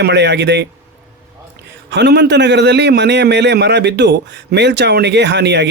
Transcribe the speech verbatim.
ಮಳೆಯಾಗಿದೆ. ಹನುಮಂತನಗರದಲ್ಲಿ ಮನೆಯ ಮೇಲೆ ಮರ ಬಿದ್ದು ಮೇಲ್ಛಾವಣಿಗೆ ಹಾನಿಯಾಗಿದೆ.